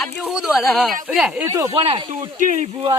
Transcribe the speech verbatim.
આપજો હું દોરા અરે એ તો પણ તૂટી ગયું